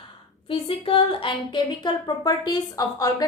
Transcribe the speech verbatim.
Physical and chemical properties of organisms